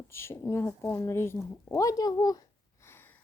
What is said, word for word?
У нього повно різного одягу.